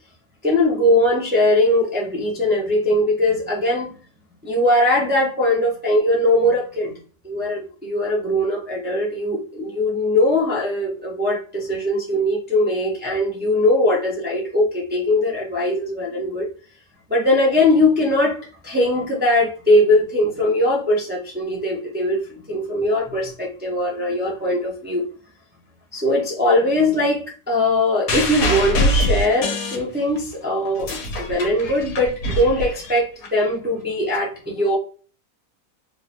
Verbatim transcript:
cannot go on sharing every, each and everything, because again you are at that point of time, you are no more a kid, you are you are a grown up adult, you you know how, what decisions you need to make, and you know what is right. Okay, taking their advice is well and good, but then again you cannot think that they will think from your perception, you- they, they will think from your perspective or uh, your point of view. So it's always like, uh, if you want to share few things, uh, well and good, but don't expect them to be at your